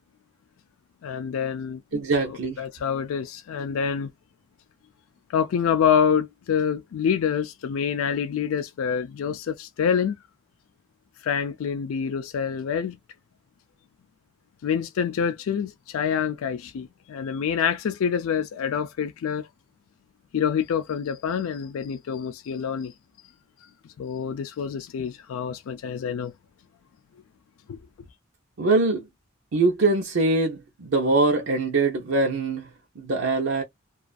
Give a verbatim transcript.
and then so Exactly. that's how it is. And then talking about the leaders, the main allied leaders were Joseph Stalin, Franklin D. Roosevelt, Winston Churchill, Chiang Kai-shek, and the main Axis leaders were Adolf Hitler, Hirohito from Japan, and Benito Mussolini. So this was the stage, how as much as I know. Well, you can say the war ended when the Allies